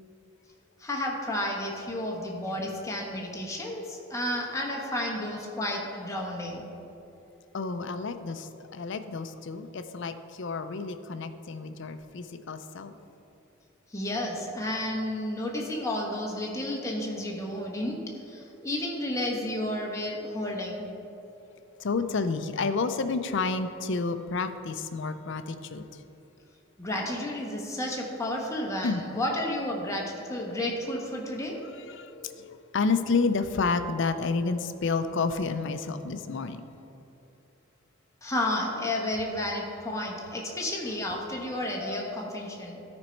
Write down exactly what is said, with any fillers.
I have tried a few of the body scan meditations uh, and I find those quite grounding. Oh, I like this. I like those too. It's like you're really connecting with your physical self. Yes, and noticing all those little tensions you do, didn't even realize you were holding. Totally. I've also been trying to practice more gratitude. Gratitude is such a powerful one. What are you grateful, grateful for today? Honestly, the fact that I didn't spill coffee on myself this morning. Ha, a very valid point, especially after your earlier confession.